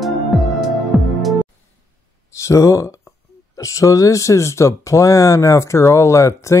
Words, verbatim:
So, so this is the plan after all that thing.